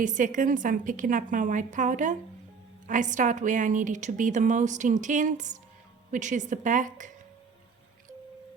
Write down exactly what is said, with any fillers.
seconds, I'm picking up my white powder. I start where I need it to be the most intense, which is the back.